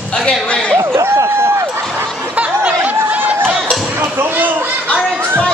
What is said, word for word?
Okay, wait, wait. Orange. Orange. Orange twice.